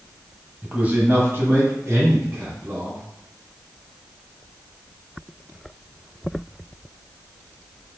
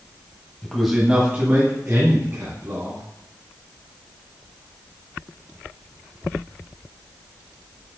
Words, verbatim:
It was enough to make any cat laugh.